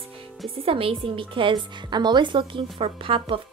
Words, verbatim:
This is amazing because I'm always looking for pop-up